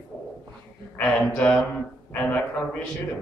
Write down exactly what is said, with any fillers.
And, um, and I can't reassure them.